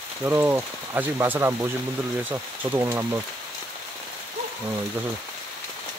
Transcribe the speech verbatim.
여러 아직 맛을 안 보신 분들을 위해서 저도 오늘 한번 어, 이것을